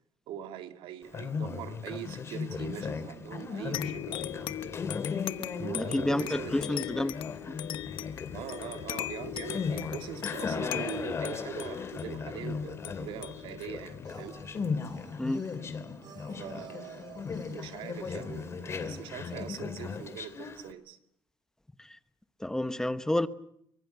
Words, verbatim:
هو هي هيدمر اي سكيورتي ميجر عندهم فيه اكيد بيعمل كالكوليشنز جنب اه اه اه بيعمل بروسيس عليها بطريقه خياليه يعني مش عارف بس مش عارف ايه اصلا. هو مش هو مش هو